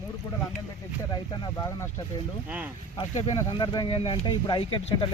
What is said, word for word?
మూడు పూటలు అన్నం పెట్టిస్తే రైతన్న బాగా నష్టపోయిండు. నష్టపోయిన సందర్భంగా ఏంటంటే ఇప్పుడు ఐకేపీ సెంటర్